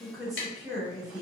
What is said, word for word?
he could secure if he